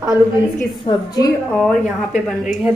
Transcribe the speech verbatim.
आलू बीन्स की सब्जी और यहाँ पे बन रही है